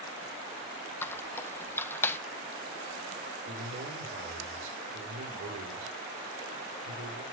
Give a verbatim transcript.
In many islands, only boys,